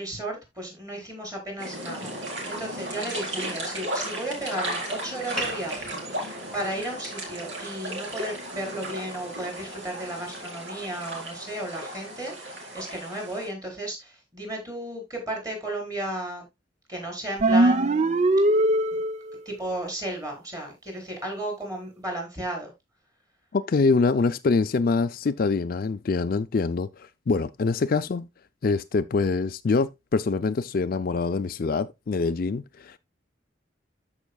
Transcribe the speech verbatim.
Resort, pues no hicimos apenas nada. Entonces yo le dije, mira, si, si voy a pegarme ocho horas de viaje para ir a un sitio y no poder verlo bien o poder disfrutar de la gastronomía o no sé, o la gente, es que no me voy. Entonces dime tú qué parte de Colombia que no sea en plan tipo selva, o sea, quiero decir, algo como balanceado. Ok, una, una experiencia más citadina, entiendo, entiendo. Bueno, en ese caso, este, pues yo personalmente estoy enamorado de mi ciudad, Medellín.